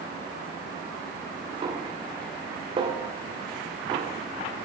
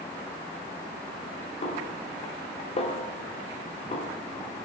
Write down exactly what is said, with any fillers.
(no speech)